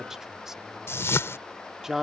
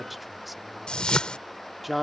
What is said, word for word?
Tracy. John